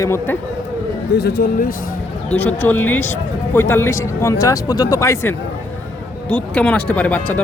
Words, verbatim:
এর মধ্যে দুইশো চল্লিশ দুইশো চল্লিশ পঁয়তাল্লিশ পঞ্চাশ পর্যন্ত পাইছেন। দুধ কেমন আসতে পারে বাচ্চা?